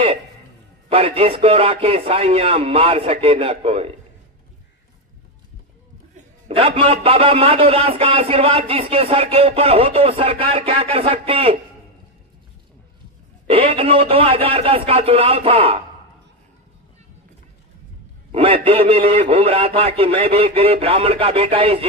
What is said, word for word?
पर जिसको राखे साइया मार सके ना कोई। जब बाबा माधोदास का आशीर्वाद जिसके सर के ऊपर हो तो सरकार क्या कर सकती। एक नौ दो हजार दस का चुनाव था, मैं दिल में लिए घूम रहा था कि मैं भी एक गरीब ब्राह्मण का बेटा इस